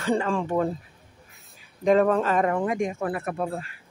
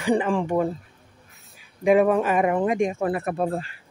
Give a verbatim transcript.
Ambon. Dalawang araw nga di ako nakababa.